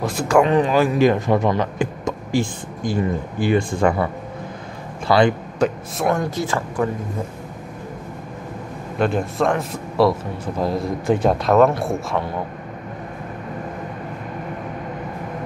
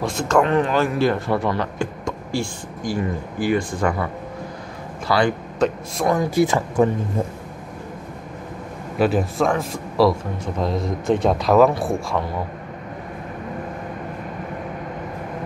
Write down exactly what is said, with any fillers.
我是高华影店上场的一百一十一年一月十三号，台北松山机场观景会，六点三十二分所拍的是这架台湾虎航哦。